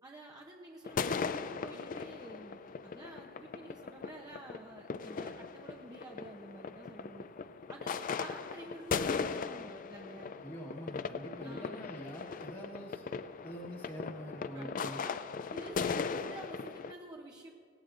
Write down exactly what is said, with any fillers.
அத அது நீங்க அதான் திருப்பி நீங்க சொன்ன மாரி அதெல்லாம் என்னால கட்ட கூட முடியாது அந்த மாரி தான் சொல்லணும். அது பாரம்பரியங்கிறது தாங்க. ஐயோ! ஆமாங்க. கண்டிப்பா. ஆ. இல்லன்னா அது யார் எதா இருந்தாலும் ஸ் அது வந்து சேர மாரி போயிடுச்சு. இது செய்றது அவங்க சிரிக்கிறது ஒரு விஷயம்.